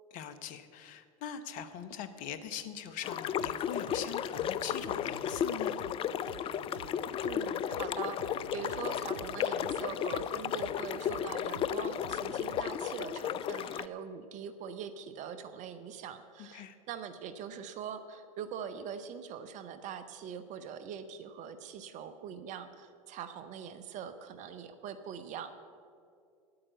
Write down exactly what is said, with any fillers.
了解。那彩虹在别的星球上也会有相同的七种颜色吗？嗯，好的。比如说，彩虹的颜色和分布会受到阳光和行星大气的成分，还有雨滴或液体的种类影响。OK，那么也就是说，如果一个星球上的大气或者液体和气球不一样，彩虹的颜色可能也会不一样。